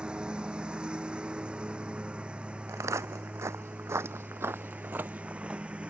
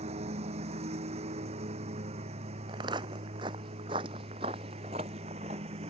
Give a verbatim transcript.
(no speech)